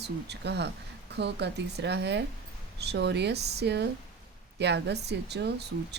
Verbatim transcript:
सूचकः। ख का तीसरा है शौर्यस्य त्यागस्य च सूचकः।